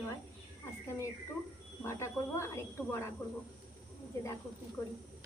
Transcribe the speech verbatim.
হয়। আজকে আমি একটু বাটা করব আর একটু বড়া করব, এই যে দেখো কী করি।